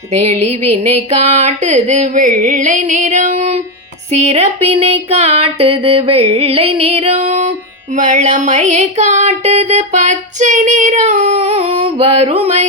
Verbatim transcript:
தெளிவினை காட்டுது வெள்ளை நிறம், சிறப்பினை காட்டுது வெள்ளை நிறம், வளமையை காட்டுது பச்சை நிறம், வறுமை